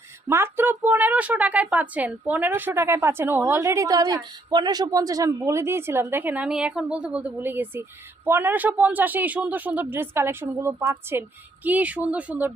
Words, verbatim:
মাত্র পনেরোশো টাকায় পাচ্ছেন, পনেরোশো টাকায় পাচ্ছেন। ও অলরেডি তো আমি পনেরোশো পঞ্চাশ আমি বলে দিয়েছিলাম, দেখেন আমি এখন বলতে বলতে ভুলে গেছি। পনেরোশো পঞ্চাশে এই সুন্দর সুন্দর ড্রেস কালেকশনগুলো পাচ্ছেন, কি সুন্দর সুন্দর